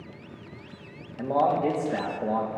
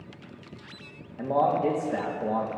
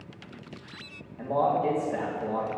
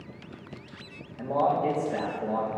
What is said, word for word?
And log its stat block